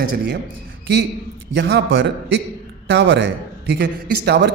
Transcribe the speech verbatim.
चलिए कि यहाँ पर एक टावर है, ठीक है। इस टावर